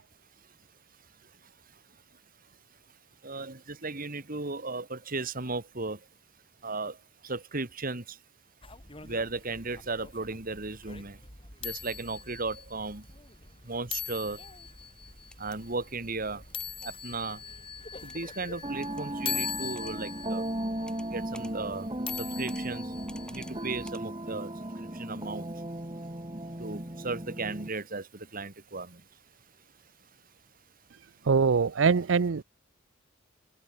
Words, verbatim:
Uh, just like you need to uh, purchase some of uh, uh, subscriptions You want to where go? the candidates are uploading their resume, just like Naukri dot com, Monster, and Work India, Apna. So these kind of platforms you need to like uh, get some uh, subscriptions. You need to pay some of the subscription amounts to search the candidates as per the client requirements. Oh, and and